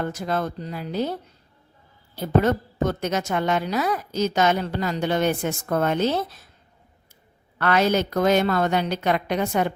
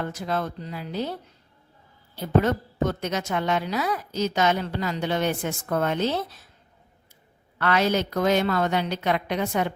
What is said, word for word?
పలచగా అవుతుందండి. ఇప్పుడు పూర్తిగా చల్లారిన ఈ తాలింపును అందులో వేసేసుకోవాలి. ఆయిల్ ఎక్కువ ఏం అవ్వదండి, కరెక్ట్గా సరిపో